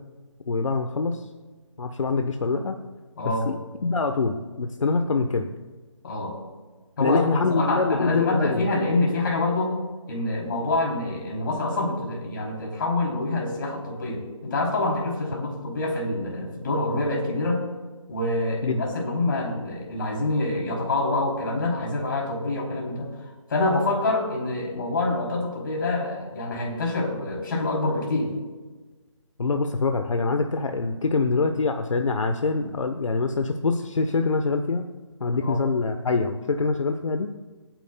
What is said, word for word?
وبعد ما نخلص، ما اعرفش بقى عندك جيش ولا لا، بس اه ده على طول ما تستناش اكتر من كده. اه هو لان احنا بص، الحمد لله انا انا لازم المفروض نبدا فيها لان في حاجه برضه، ان موضوع ان ان مصر اصلا بت يعني بتتحول وجهه للسياحه الطبيه. انت عارف طبعا تكلفه الخدمات الطبيه في ال- في الدول الاوروبيه بقت كبيره، والناس جدا. اللي هم اللي عايزين يتقاعدوا بقى والكلام ده عايزين رعايه طبيه وكلام من ده. فانا بفكر ان موضوع المعدات الطبيه ده يعني هينتشر بشكل اكبر بكتير. والله بص افهمك على حاجه، انا عايزك تلحق الكيكه من دلوقتي، عشان عشان أقول- يعني مثلا شوف، بص الش- الشركه اللي انا شغال فيها، هديك اه مثال حي اهو. الشركه اللي انا شغال فيها دي